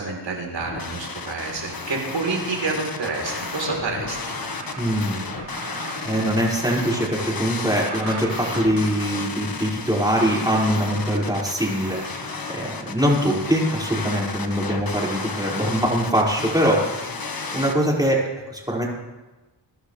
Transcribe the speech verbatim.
mentalità nel nostro paese, che politiche adotteresti? Cosa faresti? Mm. Eh, non è semplice perché comunque la maggior parte dei, dei, dei titolari hanno una mentalità simile. Eh, non tutti, assolutamente, non dobbiamo fare di tutto un fascio, però una cosa che sicuramente